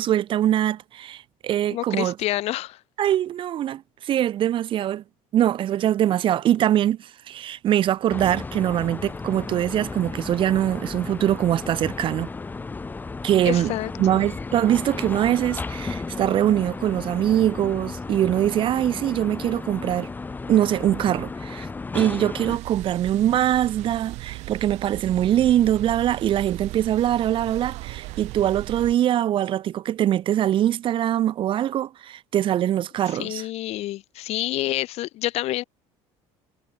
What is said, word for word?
suelta una ad eh, Como como, cristiano. ay, no, una, sí, es demasiado, no, eso ya es demasiado. Y también me hizo acordar que normalmente, como tú decías, como que eso ya no es un futuro como hasta cercano. Que mm, Exacto. una vez, tú has visto que uno a veces está reunido con los amigos y uno dice, ay, sí, yo me quiero comprar, no sé, un carro. Y yo quiero comprarme un Mazda porque me parecen muy lindos, bla, bla, bla. Y la gente empieza a hablar, a hablar, a hablar. Y tú al otro día o al ratico que te metes al Instagram o algo, te salen los carros. Sí, sí, eso, yo también.